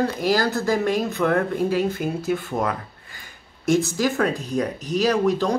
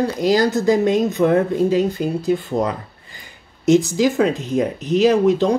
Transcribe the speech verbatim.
and the main verb in the infinitive form. It's different here. Here we don't